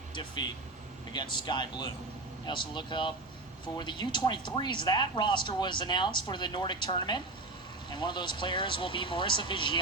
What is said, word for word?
defeat against Sky Blue. Also look up for the U twenty-threes. That roster was announced for the Nordic tournament, and one of those players will be Marissa Vigiano.